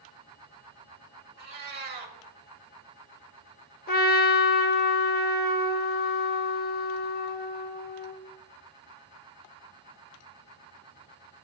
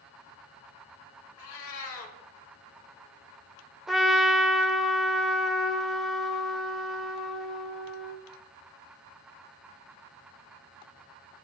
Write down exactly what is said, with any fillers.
(no speech)